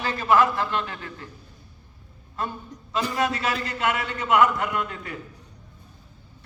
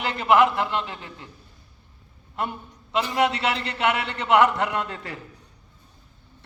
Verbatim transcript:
के बाहर धरना दे देते, हम कानून अधिकारी के कार्यालय के बाहर धरना देते हैं।